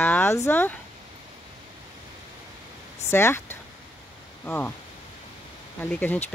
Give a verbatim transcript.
casa, certo? Ó, ali que a gente